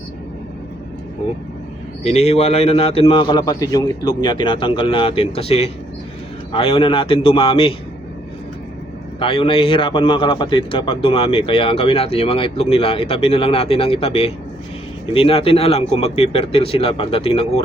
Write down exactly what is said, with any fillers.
Oh. Inihiwalay na natin mga kalapatid yung itlog niya, tinatanggal natin kasi ayaw na natin dumami. Tayo nahihirapan mga kalapatid kapag dumami. Kaya ang gawin natin, yung mga itlog nila, itabi na lang natin ang itabi. Hindi natin alam kung magpipertil sila pagdating ng oras.